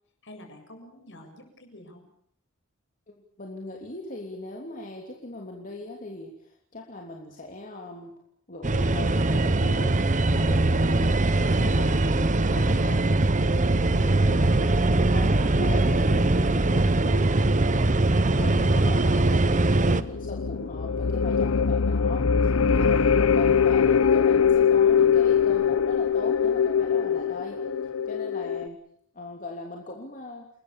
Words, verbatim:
Hay là bạn có muốn nhờ giúp cái gì hông? Ừm, mình nghĩ thì nếu mà trước khi mà mình đi á thì chắc là mình sẽ, ờm, gửi thực sự phù hợp với cái vai trò của bạn đó. Nhưng mà có như vậy á thì các bạn sẽ có những cái cơ hội rất là tốt nếu mà các bạn rất là lại đây. Cho nên là, ờ, gọi là, mình cũng, ơ